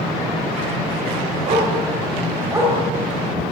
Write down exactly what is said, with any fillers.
(no speech)